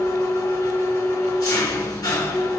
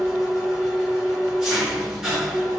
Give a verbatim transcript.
(no speech)